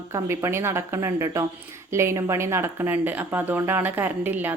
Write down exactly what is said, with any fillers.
കമ്പിപ്പണി നടക്കുന്നുണ്ട് കേട്ടോ, ലൈനും പണി നടക്കുന്നുണ്ട്. അപ്പോൾ അതുകൊണ്ടാണ് കറണ്ട് ഇല്ലാത്തത്.